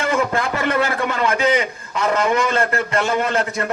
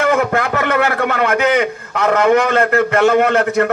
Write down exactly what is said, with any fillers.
ఒక పేపర్లో కనుక మనం అదే ఆ రవ్వో లేకపోతే బెల్లమో లేకపోతే చింత